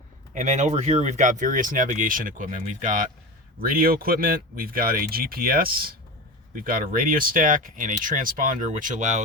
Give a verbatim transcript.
And then over here, we've got various navigation equipment. We've got radio equipment, we've got a G P S, we've got a radio stack, and a transponder, which allows